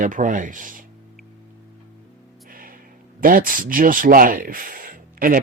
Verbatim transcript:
a price. That's just life. And a